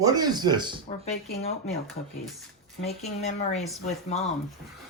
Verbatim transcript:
What is this? We're baking oatmeal cookies. Making memories with Mom.